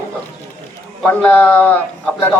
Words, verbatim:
पण आपल्या